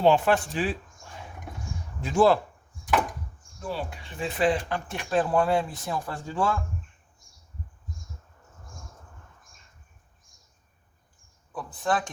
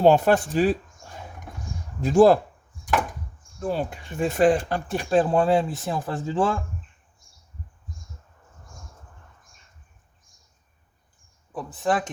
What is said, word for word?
en face du, du doigt. Donc je vais faire un petit repère moi-même ici en face du doigt. Comme ça.